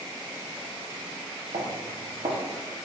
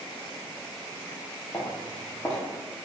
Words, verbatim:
(no speech)